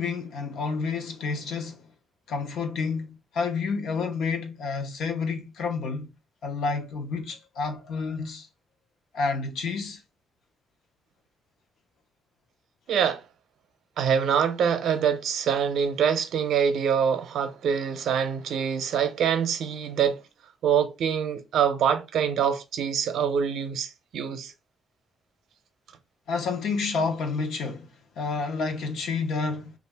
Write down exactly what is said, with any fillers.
And always tastes comforting. Have you ever made a savory crumble uh, like which apples and cheese? Yeah, I have not. Uh, uh, that's an interesting idea. Apples and cheese. I can see that working. Uh, what kind of cheese I will use? Use. Uh, something sharp and mature, uh, like a cheddar